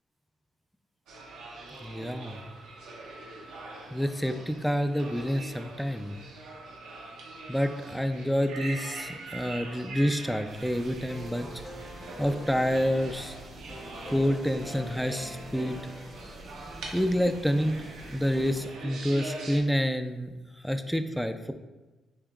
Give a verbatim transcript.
Yeah, the safety car, the villain sometime, but I enjoy this uh, re- restart. Hey, every time bunch of tires, full tension, high speed. It's like turning the race into a screen and a street fight for